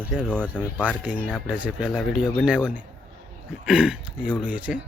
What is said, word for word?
જો તમે પાર્કિંગ ને આપણે જે પહેલા વિડીયો બનાવ્યો ને એવડું એ છે